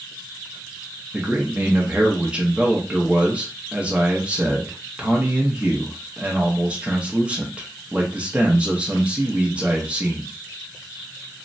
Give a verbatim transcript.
The great mane of hair which enveloped her was, as I have said, tawny in hue, and almost translucent, like the stems of some seaweeds I have seen.